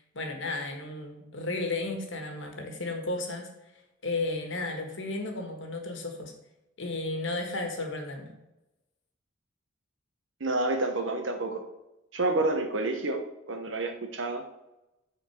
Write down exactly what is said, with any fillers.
Bueno, nada, en un reel de Instagram me aparecieron cosas, eh, nada, lo fui viendo como con otros ojos y no deja de sorprenderme. No, a mí tampoco, a mí tampoco. Yo me acuerdo en el colegio, cuando lo había escuchado,